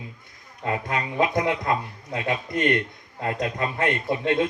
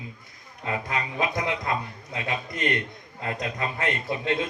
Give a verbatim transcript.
ทางวัฒนธรรมนะครับที่จะทำให้คนได้รู้